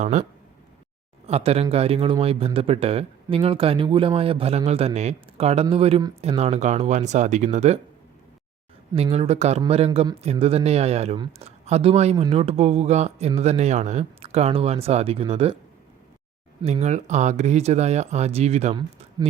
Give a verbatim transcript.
ആണ്. അത്തരം കാര്യങ്ങളുമായി ബന്ധപ്പെട്ട് നിങ്ങൾക്ക് അനുകൂലമായ ഫലങ്ങൾ തന്നെ കടന്നുവരും എന്നാണ് കാണുവാൻ സാധിക്കുന്നത്. നിങ്ങളുടെ കർമ്മരംഗം എന്തു തന്നെയായാലും അതുമായി മുന്നോട്ട് പോവുക എന്ന് തന്നെയാണ് കാണുവാൻ സാധിക്കുന്നത്. നിങ്ങൾ ആഗ്രഹിച്ചതായ ആ ജീവിതം